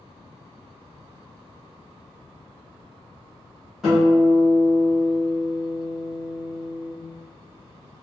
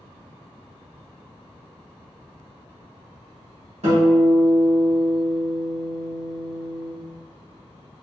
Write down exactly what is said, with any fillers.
(no speech)